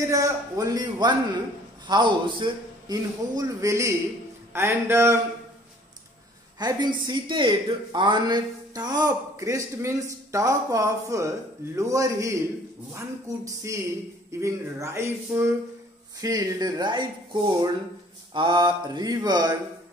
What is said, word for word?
There only one house in whole valley, and uh, having seated on top, crest means top of lower hill, one could see even ripe field, ripe corn, uh, river,